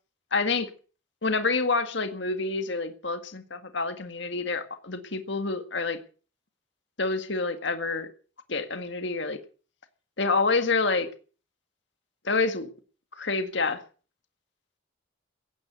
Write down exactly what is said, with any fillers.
I think whenever you watch like movies or like books and stuff about like immunity, they're the people who are like those who like ever get immunity or like they always are like they always crave death.